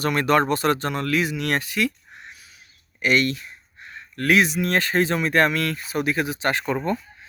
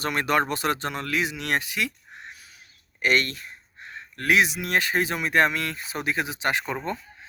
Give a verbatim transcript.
জমি দশ বছরের জন্য লিজ নিয়ে আসছি। এই লিজ নিয়ে সেই জমিতে আমি সৌদি খেজুর চাষ করব।